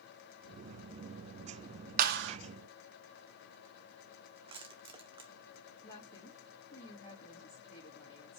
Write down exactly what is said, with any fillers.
Nothing. You haven't anticipated my answer.